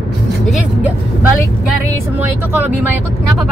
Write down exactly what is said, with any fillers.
Jadi balik dari semua itu, kalau Bima ikut ngapa Pak?